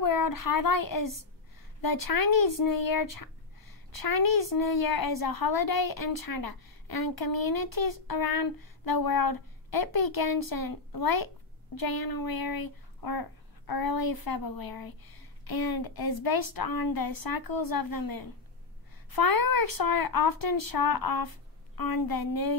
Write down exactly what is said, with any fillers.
World highlight is the Chinese New Year. Ch Chinese New Year is a holiday in China and communities around the world. It begins in late January or early February and is based on the cycles of the moon. Fireworks are often shot off on the New